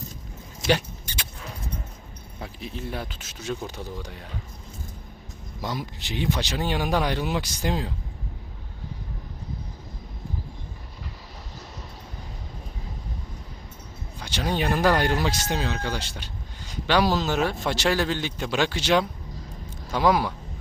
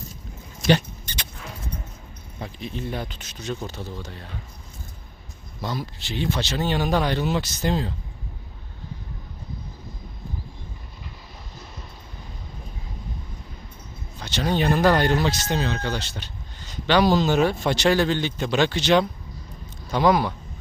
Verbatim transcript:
Gel. Bak illa tutuşturacak Orta Doğu'da ya. Mam şeyin façanın yanından ayrılmak istemiyor. Façanın yanından ayrılmak istemiyor arkadaşlar. Ben bunları façayla birlikte bırakacağım. Tamam mı?